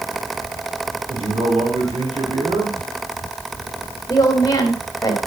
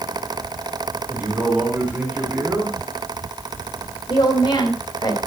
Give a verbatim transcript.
And you no longer drink your beer? The old man, but